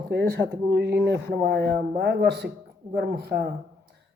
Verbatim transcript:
ਕਿ ਸਤਿਗੁਰੂ ਜੀ ਨੇ ਫਰਮਾਇਆ, ਵਾਹ ਗੁਰਸਿੱਖ ਗੁਰਮੁਖਾਂ,